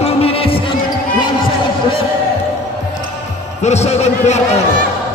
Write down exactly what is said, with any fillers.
two minutes and one second left for the second quarter.